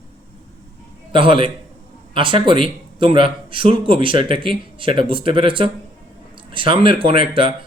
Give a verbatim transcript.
তাহলে আশা করি তোমরা শুল্ক বিষয়টা কি সেটা বুঝতে পেরেছ। সামনের কোনো একটা